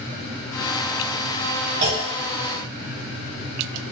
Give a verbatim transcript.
(no speech)